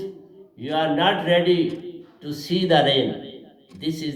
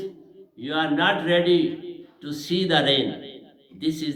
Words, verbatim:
you are not ready to see the rain. This is